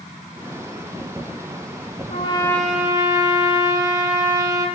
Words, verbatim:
(no speech)